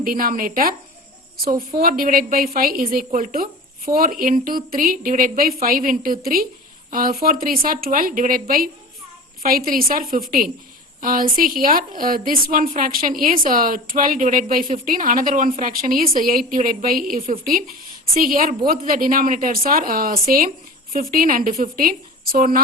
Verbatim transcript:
denominator. So four divided by five is equal to four into three divided by five into three. Uh, four threes are twelve divided by five threes are fifteen. Uh, see here, uh, this one fraction is uh, twelve divided by fifteen. Another one fraction is eight divided by fifteen. See here, both the denominators are uh, same, fifteen and fifteen. So now